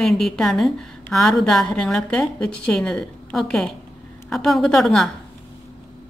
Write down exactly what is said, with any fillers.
വേണ്ടിയിട്ടാണ് ആറ് ഉദാഹരണങ്ങളൊക്കെ വെച്ച് ചെയ്യുന്നത്. ഓക്കെ, അപ്പോൾ നമുക്ക് തുടങ്ങാം.